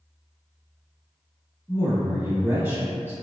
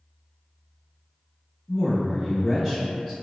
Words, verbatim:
Mortimer, you wretch!